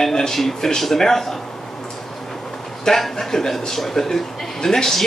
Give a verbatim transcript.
and then she finishes the marathon. That, that could have been the story, but it, the next year